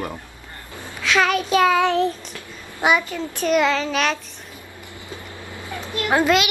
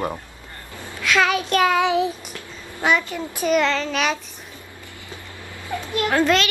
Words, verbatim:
Well. Hi guys, welcome to our next video.